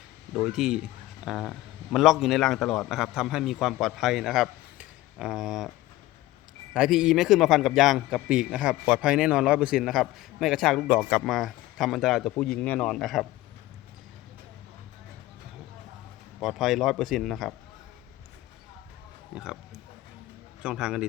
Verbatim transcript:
โดยที่มันล็อกอยู่ในรางตลอดนะครับทำให้มีความปลอดภัยนะครับสาย พี อี ไม่ขึ้นมาพันกับยางกับปีกนะครับปลอดภัยแน่นอน ร้อยเปอร์เซ็นต์ นะครับไม่กระชากลูกดอกกลับมาทำอันตรายต่อผู้ยิงแน่นอนนะครับปลอดภัย ร้อยเปอร์เซ็นต์ นะครับนี่ครับช่องทางการ